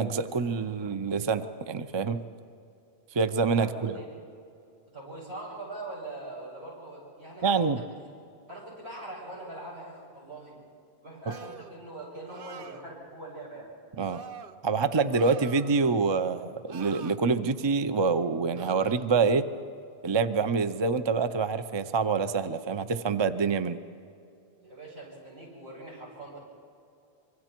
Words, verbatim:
أجزاء كل سنة يعني فاهم. في أجزاء منها كتير أوي. تمام. طب وصعبة بقى ولا ولا برضه يعني انا كنت يعني انا كنت بحرق وانا بلعبها والله. بحرق انه كانه هو اللي بيحرق جوه اللعبه يعني. اه هبعت لك دلوقتي فيديو لكول اوف ديوتي، ويعني هوريك بقى ايه اللعب بيعمل ازاي، وانت بقى تبقى عارف هي صعبة ولا سهلة، فاهم؟ هتفهم بقى الدنيا منه. يا باشا مستنيك ووريني حرفنتك.